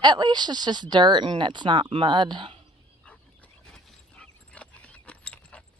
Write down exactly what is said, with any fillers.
At least it's just dirt and it's not mud.